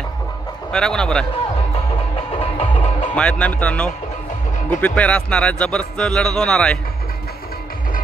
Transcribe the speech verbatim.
पैरा कोणा बरा माहित नाही मित्रांनो. गुपित पैरा असणार आहे, जबरदस्त लढत होणार आहे.